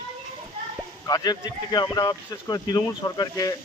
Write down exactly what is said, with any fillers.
কাজের দিক থেকে আমরা বিশেষ করে তৃণমূল সরকারকে